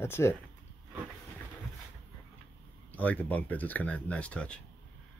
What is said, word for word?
That's it. I like the bunk beds. It's kind of a nice touch.